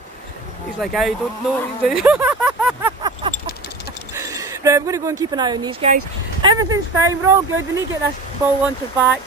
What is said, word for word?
He's like, I don't know. He's like right, I'm going to go and keep an eye on these guys. Everything's fine, we're all good. We need to get this ball onto the back.